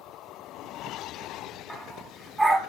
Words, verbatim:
(no speech)